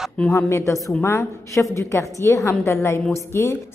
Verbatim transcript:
Mohamed Assouma, chef du quartier Hamdallah Mosquée,